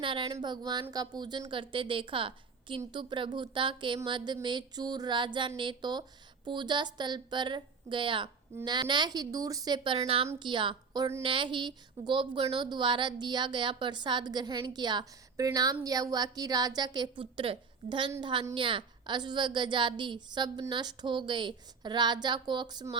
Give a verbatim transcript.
नारायण भगवान का पूजन करते देखा, किंतु प्रभुता के मद में चूर राजा ने तो पूजा स्थल पर गया, न ही दूर से प्रणाम किया और न ही गोपगणों द्वारा दिया गया प्रसाद ग्रहण किया। परिणाम यह हुआ कि राजा के पुत्र, धन धान्य, अश्व गजादि सब नष्ट हो गए। राजा को अकस्मात